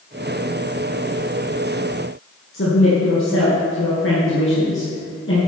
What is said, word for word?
submit yourself to your friend's wishes and